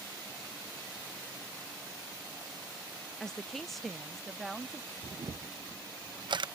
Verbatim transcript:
As the case stands, the bounds of